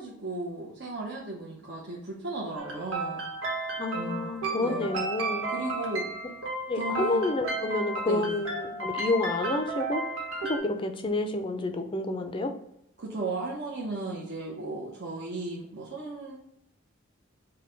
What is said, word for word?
가지고 생활을 해야 되고 보니까 되게 불편하더라고요. 아, 그렇네요. 그리고 네, 할머니는 그러면은 그런 네. 거를 이용 안 하시고 계속 이렇게 지내신 건지도 궁금한데요. 그쵸. 할머니는 이제 뭐 저희 뭐 손